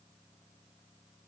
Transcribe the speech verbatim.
(no speech)